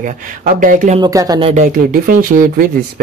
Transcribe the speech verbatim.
अब डायरेक्टली हम लोग क्या करना है, डायरेक्टली डिफरेंशिएट विद रिस्पेक्ट